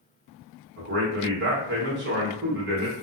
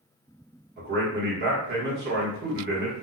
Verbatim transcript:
A great many back payments are included in it,